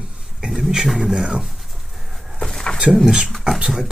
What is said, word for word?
And let me show you now. Turn this upside